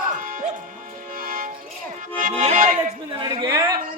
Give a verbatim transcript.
లక్ష్మి అడిగే